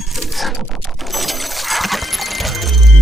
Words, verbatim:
(no speech)